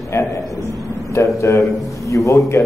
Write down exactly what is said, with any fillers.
And that um, you won't get